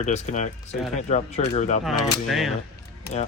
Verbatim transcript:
disconnect, so Got you can't it. drop the trigger without the oh, magazine damn. in it. Yeah.